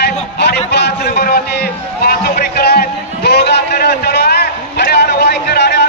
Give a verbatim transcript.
आणि पाच नंबरवरती वासुप्रिकर आहेत दोघांकडे सर्व आहे. अरे अरे वाईकर अरे